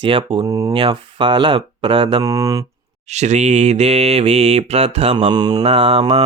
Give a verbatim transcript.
नित्यपुण्यफलप्रदं श्रीदेवी प्रथमं नाम।